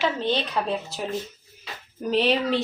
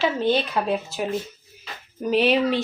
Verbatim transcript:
একটা মেয়ে খাবে অ্যাকচুয়ালি মেয়ে